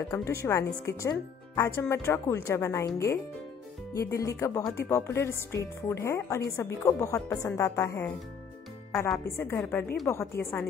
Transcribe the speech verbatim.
Welcome to Shivani's kitchen. आज हम मटरा कुलचा बनाएंगे। ये दिल्ली का बहुत ही पॉपुलर स्ट्रीट फूड है और ये सभी को बहुत पसंद आता है और आप इसे घर पर भी बहुत ही आसानी